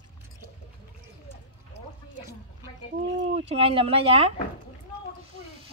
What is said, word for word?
Chừng anh làm này giá